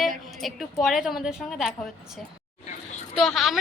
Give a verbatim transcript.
একটু পরে তোমাদের সঙ্গে দেখা হচ্ছে। তো আমরা